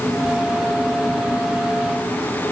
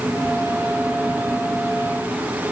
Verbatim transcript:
(no speech)